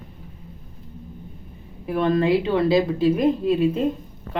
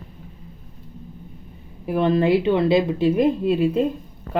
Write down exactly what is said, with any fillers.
ಈಗ ಒಂದು night one day ಬಿಟ್ಟಿದ್ವಿ ಈ ರೀತಿ